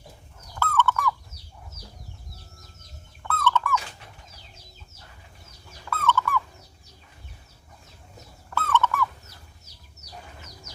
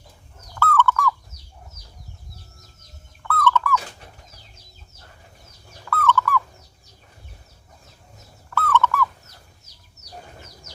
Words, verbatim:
(no speech)